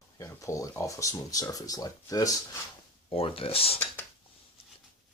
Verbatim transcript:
You're going to pull it off a smooth surface like this or this.